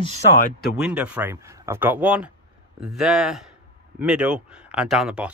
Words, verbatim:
inside the window frame. I've got one there, middle, and down the bottom.